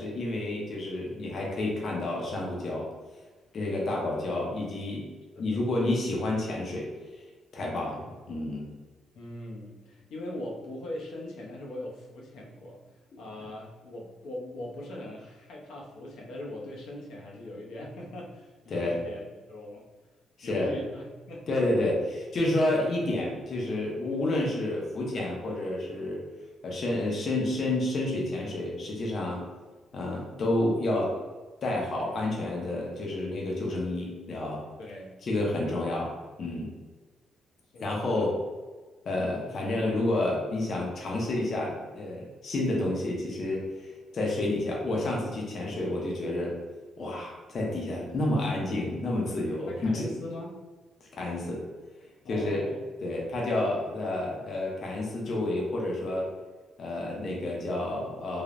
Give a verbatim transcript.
因为就是你还可以看到珊瑚礁跟那个大堡礁，以及你如果你喜欢潜水，太棒了。嗯。嗯，因为我不会深潜，但是我有浮潜过。啊、我我我不是很害怕浮潜，但是我对深潜还是有一点有一对，点这种犹豫是，的。对对对，就是说一点就是无论是浮潜或者是呃深深深深水潜水，实际上嗯、呃都要带好安全的，就是那个救生衣啊，对，这个很重要。嗯。是的，然后，呃，反正如果你想尝试一下呃新的东西，其实，在水底下，我上次去潜水，我就觉着哇，在底下那么安静，那么自由，在凯这恩斯吗？凯恩斯就是哦，对，它叫呃呃凯恩斯周围，或者说呃那个叫呃。